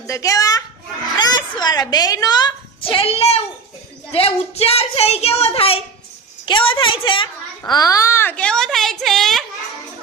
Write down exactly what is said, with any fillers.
તો કેવા રસ વાળા બેનો છેલ્લે જે ઉચ્ચાર છે એ કેવો થાય કેવો થાય છે હા કેવો થાય છે